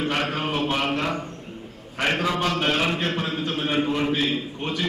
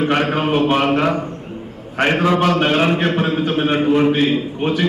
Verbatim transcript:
కార్యక్రమంలో భాగంగా హైదరాబాద్ నగరానికే పరిమితమైనటువంటి కోచింగ్